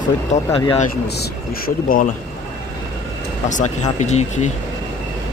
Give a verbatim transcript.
Foi top a viagem, moço. Foi show de bola. Vou passar aqui rapidinho aqui